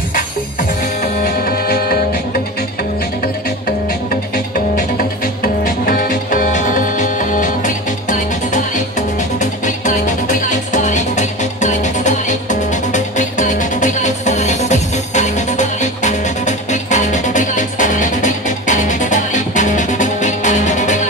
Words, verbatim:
(no speech)